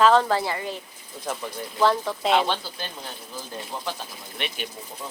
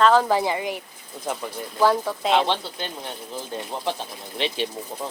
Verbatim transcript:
Kaon ba niya rate? Unsa pag rate? one to ten. Ah, one to ten mga golden. Wa pa ta ka mag-rate kay mo pa.